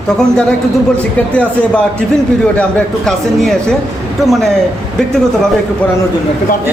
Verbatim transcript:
তখন যারা একটু দুর্বল শিক্ষার্থী আছে বা টিফিন পিরিয়ডে আমরা একটু কাছে নিয়ে এসে একটু মানে ব্যক্তিগতভাবে একটু পড়ানোর জন্য একটু